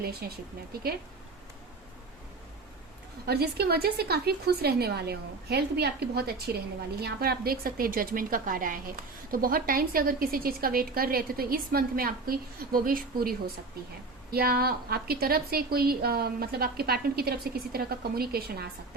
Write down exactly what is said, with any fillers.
Relationship में, ठीक है। और जिसकी वजह से काफी खुश रहने वाले हो, हेल्थ भी आपकी बहुत अच्छी रहने वाली है। यहाँ पर आप देख सकते हैं जजमेंट का कार्ड आया है, तो बहुत टाइम से अगर किसी चीज का वेट कर रहे थे तो इस मंथ में आपकी वो विश पूरी हो सकती है, या आपकी तरफ से कोई आ, मतलब आपके पार्टनर की तरफ से किसी तरह का कम्युनिकेशन आ सकता है।